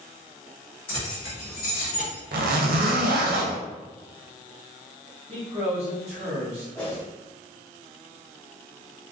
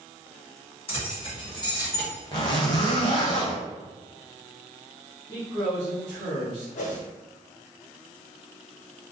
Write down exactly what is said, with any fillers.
He grows and turns.